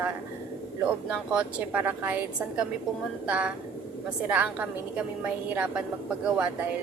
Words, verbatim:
loob ng kotse para kahit saan kami pumunta, masiraan kami, hindi kami mahihirapan magpagawa dahil